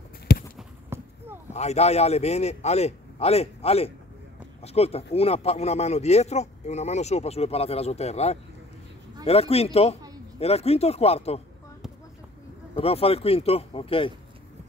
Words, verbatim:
Dai, dai Ale, bene. Ale, Ale, Ale. Ascolta, una, una mano dietro e una mano sopra sulle parate rasoterra, eh. Era il quinto? Era il quinto o il quarto? Dobbiamo fare il quinto? Ok.